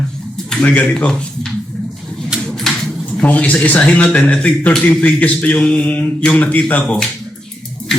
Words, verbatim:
na ganito. Kung isa-isahin natin, I think thirteen pages pa yung, yung nakita ko.